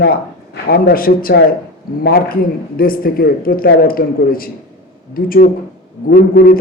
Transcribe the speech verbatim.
আমরা স্বেচ্ছায় মার্কিন দেশ থেকে প্রত্যাবর্তন করেছি। দু চোখ গোল করে